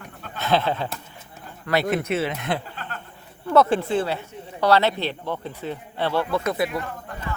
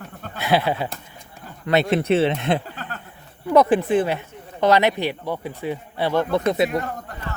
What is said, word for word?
ไม่ขึ้นชื่อนะบ่ขึ้นชื่อไหมเพราะว่าในเพจบ่ขึ้นชื่อเออบ่บ่คือ Facebook